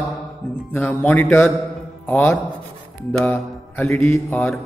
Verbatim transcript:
uh, monitor or the L E D or